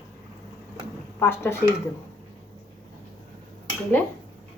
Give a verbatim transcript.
পাঁচটা সেচ দেব, দিলে